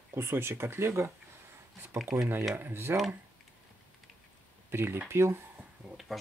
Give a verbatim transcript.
кусочек от лего спокойно я взял, прилепил. Вот, пожалуйста.